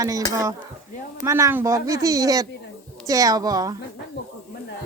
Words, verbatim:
อันนี้บ่มานั่งบอกวิธีเฮ็ดแจ่วบ่